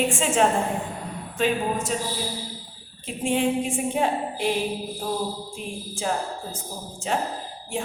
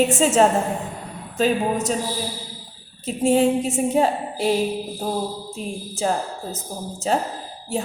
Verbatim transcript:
एक से ज़्यादा है तो ये बहुवचन हो गया। कितनी है इनकी संख्या? एक, दो, तीन, चार, तो इसको हमने चार